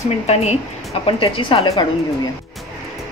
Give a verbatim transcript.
मिनिटांनी आपण त्याची सालं काढून घेऊया.